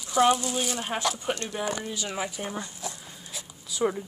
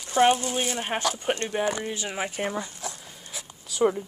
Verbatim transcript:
probably gonna have to put new batteries in my camera. Sort of